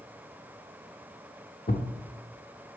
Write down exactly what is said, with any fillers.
(no speech)